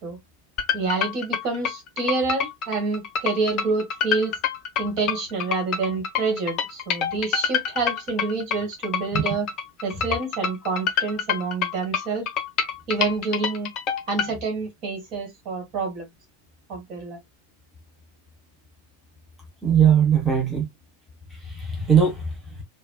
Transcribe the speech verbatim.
So reality becomes clearer and career growth feels intentional rather than pressured. So this shift helps individuals to build a resilience and confidence among themselves even during uncertain phases or problems of their life. Yeah, definitely. You know,